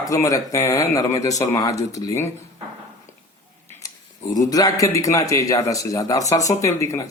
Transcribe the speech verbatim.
में रखते हैं नर्मदेश्वर महाज्योतिर्लिंग, रुद्राक्ष दिखना चाहिए ज्यादा से ज्यादा, और सरसों तेल दिखना चाहिए।